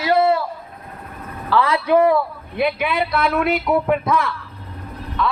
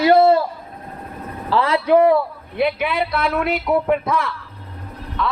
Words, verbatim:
आज जो ये गैर कानूनी कुप्रथा